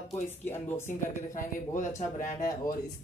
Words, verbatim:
आपको इसकी अनबॉक्सिंग करके दिखाएंगे। बहुत अच्छा ब्रांड है और इस